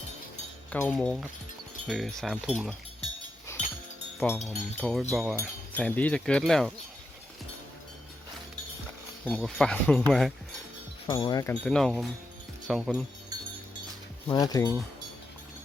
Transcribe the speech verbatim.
เก้าโมงครับหรือสามทุ่มเนาะปอผมโทรไปบอกว่าแสนดีจะเกิดแล้วผมก็ฟังมาฟังมากันแต่น้องผมสองคนมาถึง